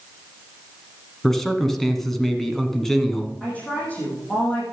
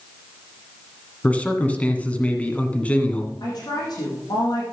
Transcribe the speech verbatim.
Her circumstances may be uncongenial.